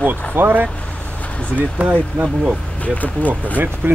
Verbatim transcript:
Вот фара залетает на блок. Это плохо. Но это, в принципе,